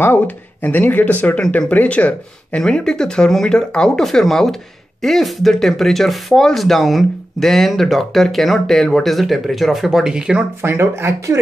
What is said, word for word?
mouth, and then you get a certain temperature. And when you take the thermometer out of your mouth, if the temperature falls down, then the doctor cannot tell what is the temperature of your body. He cannot find out accurately